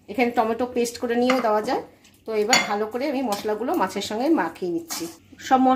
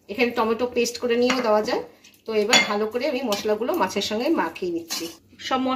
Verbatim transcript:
এখানে tomato paste করে নিয়েও দেওয়া যায়। তো এবার ভালো করে আমি মশলাগুলো মাছের সঙ্গে মাখিয়ে নিচ্ছি। সব